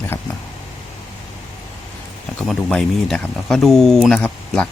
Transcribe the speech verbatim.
นะครับนะแล้วก็มาดูใบมีดนะครับแล้วก็ดูนะครับหลัก